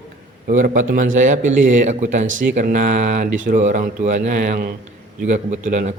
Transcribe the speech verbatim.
Beberapa teman saya pilih akuntansi karena disuruh orang tuanya, yang juga kebetulan